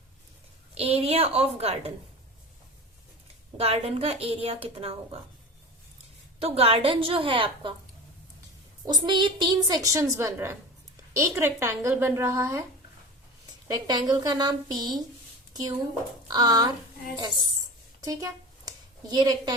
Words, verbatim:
Area of garden, garden का area कितना होगा। तो गार्डन जो है आपका, उसमें ये तीन सेक्शंस बन रहा है। एक रेक्टेंगल बन रहा है, रेक्टेंगल का नाम पी क्यू आर एस, ठीक है। ये रेक्टेंगल